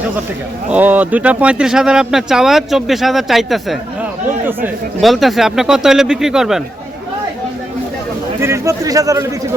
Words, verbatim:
ও দুটা পঁয়ত্রিশ হাজার আপনার চাওয়া, চব্বিশ হাজার চাইতেছে বলতেছে। আপনি কত হলে বিক্রি করবেন? তিরিশ বত্রিশ হাজার হলে বিক্রি